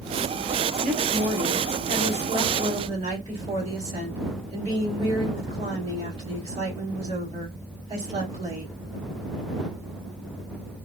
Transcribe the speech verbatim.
Next morning, having slept little the night before the ascent, and being wearied with climbing after the excitement was over, I slept late.